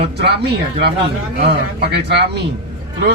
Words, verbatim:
Cerami ya, cerami, cerami, uh, cerami. Pakai cerami.